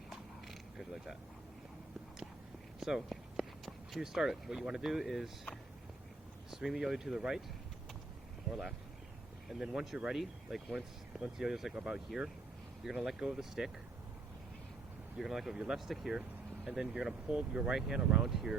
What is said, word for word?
good like that. So, to start it, what you want to do is swing the yo-yo to the right or left, and then once you're ready, like once once the yo-yo's like about here, you're gonna let go of the stick. You're gonna let go of your left stick here, and then you're gonna pull your right hand around to your